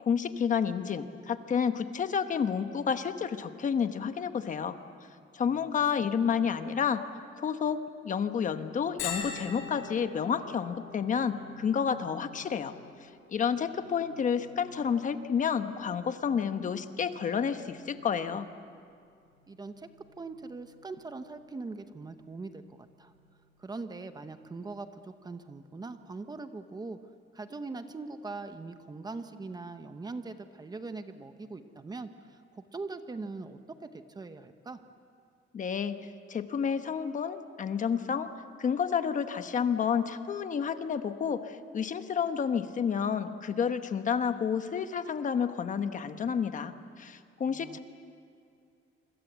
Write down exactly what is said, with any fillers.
공식 기관 인증 같은 구체적인 문구가 실제로 적혀 있는지 확인해 보세요. 전문가 이름만이 아니라 소속, 연구 연도, 연구 제목까지 명확히 언급되면 근거가 더 확실해요. 이런 체크 포인트를 습관처럼 살피면 광고성 내용도 쉽게 걸러낼 수 있을 거예요. 이런 체크 포인트를 습관처럼 살피는 게 정말 도움이 될 것 같아. 그런데 만약 근거가 부족한 정보나 광고를 보고 가족이나 친구가 이미 건강식이나 영양제를 반려견에게 먹이고 있다면 걱정될 때는 어떻게 대처해야 할까? 네, 제품의 성분, 안정성, 근거 자료를 다시 한번 차분히 확인해 보고 의심스러운 점이 있으면 급여를 중단하고 수의사 상담을 권하는 게 안전합니다. 공식